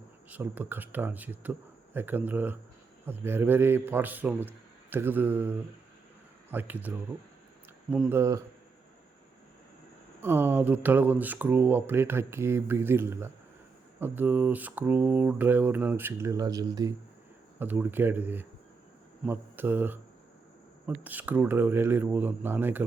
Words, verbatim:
ಸ್ವಲ್ಪ ಕಷ್ಟ ಅನಿಸಿತ್ತು. ಯಾಕಂದ್ರೆ ಅದು ಬೇರೆ ಬೇರೆ ಪಾರ್ಟ್ಸ್ಗಳು ತೆಗೆದು ಹಾಕಿದ್ರು ಅವರು. ಮುಂದೆ ಅದು ತಳಗೊಂದು ಸ್ಕ್ರೂ ಆ ಪ್ಲೇಟ್ ಹಾಕಿ ಬಿಗಿದಿರಲಿಲ್ಲ. ಅದು ಸ್ಕ್ರೂ ಡ್ರೈವರ್ ನನಗೆ ಸಿಗಲಿಲ್ಲ ಜಲ್ದಿ. ಅದು ಹುಡುಕಾಡಿದೆ. ಮತ್ತು ಮತ್ತು ಸ್ಕ್ರೂ ಡ್ರೈವರ್ ಎಲ್ಲಿರ್ಬೋದು ಅಂತ ನಾನೇ ಕಲ್